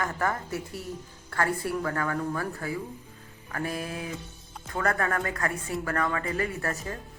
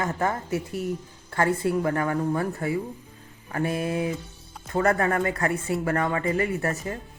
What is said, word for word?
હતા, તેથી ખારી સિંગ બનાવવાનું મન થયું અને થોડા દાણા મેં ખારી સિંગ બનાવવા માટે લઈ લીધા છે